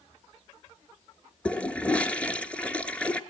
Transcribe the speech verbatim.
(no speech)